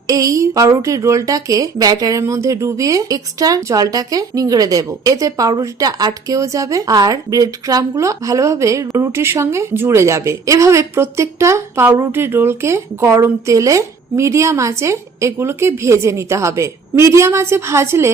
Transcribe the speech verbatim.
এই পাউরুটির রোলটাকে ব্যাটারের মধ্যে ডুবিয়ে এক্সট্রা জলটাকে নিংড়ে দেব। এতে পাউরুটিটা আটকেও যাবে আর ব্রেড ক্রাম্ব গুলো ভালোভাবে রুটির সঙ্গে জুড়ে যাবে। এভাবে প্রত্যেকটা পাউরুটির রোলকে গরম তেলে মিডিয়াম আঁচে এগুলোকে ভেজে নিতে হবে। মিডিয়াম আঁচে ভাজলে